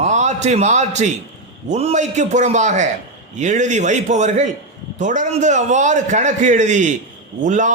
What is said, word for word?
மாற்றி மாற்றி உண்மைக்கு புறம்பாக எழுதி வைப்பவர்கள் தொடர்ந்து அவ்வாறு கணக்கு எழுதி உலா